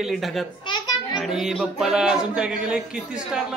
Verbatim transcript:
ढगात आणि बाप्पाला अजून काय काय केलंय किती स्टार